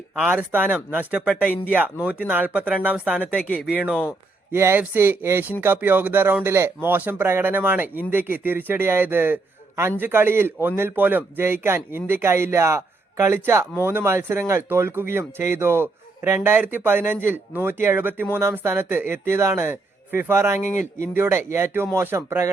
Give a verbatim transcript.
ആറ് സ്ഥാനം നഷ്ടപ്പെട്ട ഇന്ത്യ നൂറ്റി നാൽപ്പത്തിരണ്ടാം സ്ഥാനത്തേക്ക് വീണു. A F C Asian cup യോഗ്യതാ റൗണ്ടിലെ മോശം പ്രകടനമാണ് ഇന്ത്യക്ക് തിരിച്ചടിയായത്. അഞ്ച് കളിയിൽ ഒന്നിൽ പോലും ജയിക്കാൻ ഇന്ത്യക്കായില്ല. കളിച്ച മൂന്ന് മത്സരങ്ങൾ തോൽക്കുകയും ചെയ്തു. രണ്ടായിരത്തി പതിനഞ്ചിൽ നൂറ്റി എഴുപത്തി മൂന്നാം സ്ഥാനത്ത് എത്തിയതാണ് ഫിഫ റാങ്കിങ്ങിൽ ഇന്ത്യയുടെ ഏറ്റവും മോശം പ്രകടനം.